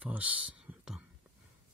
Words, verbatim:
Fos. Ito.